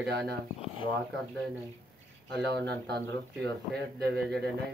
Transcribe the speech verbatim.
जाना दुआ कर देने अल्लाह उन्हें तंदुरुस्ती और सेहत देवे जेडे नहीं